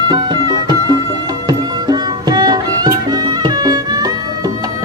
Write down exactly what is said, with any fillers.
(no speech)